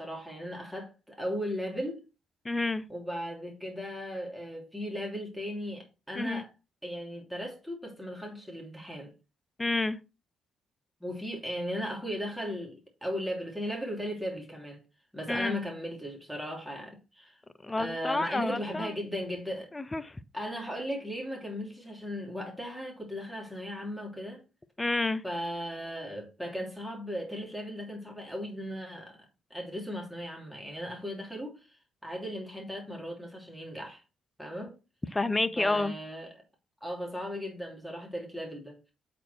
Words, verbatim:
صراحة. يعني انا اخدت اول ليفل مهم. وبعد كده آه، في ليفل تاني مهم. انا يعني درسته بس ما دخلتش الامتحان. مم. وفي يعني انا اخويا دخل اول ليفل وتاني ليفل وتالت ليفل كمان، بس انا ما مم. كملتش بصراحة يعني. آه مع غلطانة اني كنت بحبها غلطانة. جدا جدا. انا هقول لك ليه ما كملتش، عشان وقتها كنت داخله على ثانويه عامه وكده. ف... مم. فكان صعب، تالت ليفل ده كان صعب قوي ان انا ادرسه مع ثانويه عامه. يعني انا اخويا دخله عاد الامتحان ثلاث مرات مثلا عشان ينجح، فاهمه؟ ف فهماكي اه. اه فصعب جدا بصراحه تالت ليفل ده.